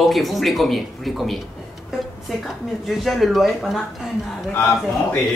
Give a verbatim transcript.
Ok, vous voulez combien? Vous voulez combien? C'est quatre mille. Je gère le loyer pendant un an avec. Ah bon? Et